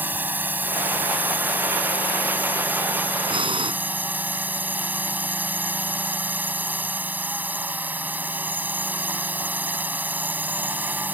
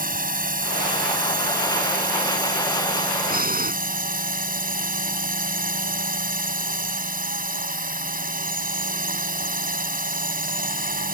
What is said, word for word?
(no speech)